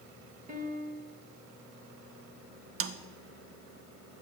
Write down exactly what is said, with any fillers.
(no speech)